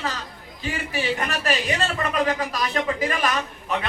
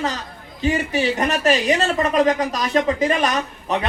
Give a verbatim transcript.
ಕೀರ್ತಿ ಘನತೆ ಏನನ್ನು ಪಡ್ಕೊಳ್ಬೇಕಂತ ಆಸೆ ಪಟ್ಟಿರಲ್ಲ